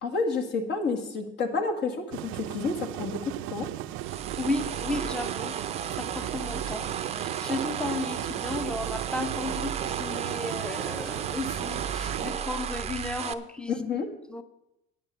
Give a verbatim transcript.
En fait, je sais pas, mais si tu pas l'impression que quand tu cuisines, ça prend beaucoup de temps? Oui, oui, j'avoue, ça prend trop mon temps. Surtout quand on est étudiant, genre, on n'a pas le temps de cuisiner euh, aussi, de prendre une heure en cuisine. Mhm.